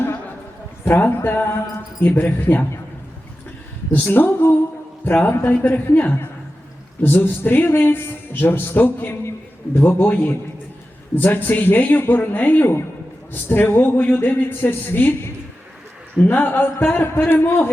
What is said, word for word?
Правда і брехня. Знову правда й брехня зустрілись жорстоким двобої. За цією бурнею з тривогою дивиться світ на алтар перемоги.